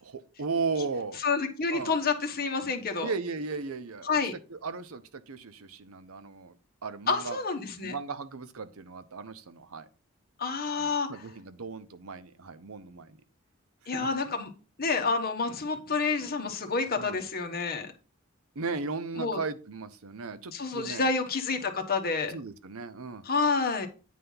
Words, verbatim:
ほおお。すいません、急に飛んじゃってすいませんけど。いやいやいやいやいや、はい。北きゅあの人は北九州出身なんで、あの、あれあ、漫画そうなんですね。漫画博物館っていうのがあって、あの人の、はい。あの、ああ。作品がドーンと前に、はい、門の前に。いや、なんか、ね、あの、松本零士さんもすごい方ですよね。ね、いろんなもう書いてますよね。ちょっそうそう、時とね代を築いた方で。そうですよね、うん。はい。